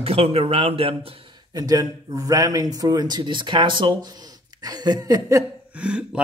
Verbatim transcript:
going around them and then ramming through into this castle. Like